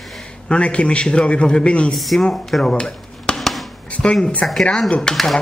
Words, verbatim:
non è che mi ci trovi proprio benissimo, però vabbè, sto insaccherando tutta la